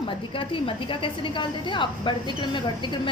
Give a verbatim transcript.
मध्यिका थी, मध्यिका कैसे निकालते थे आप? बढ़ते क्रम में घटते क्रम में